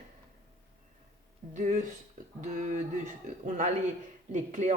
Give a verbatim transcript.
de, de, de on a les, les clés